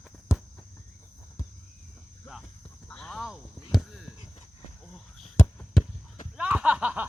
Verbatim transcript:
와우, 나이스. 야!